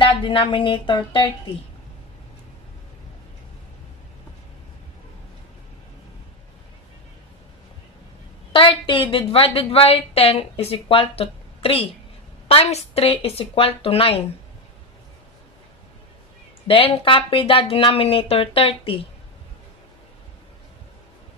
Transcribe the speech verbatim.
that denominator thirty. thirty divided by ten is equal to three. Times three is equal to nine. Then copy the denominator thirty.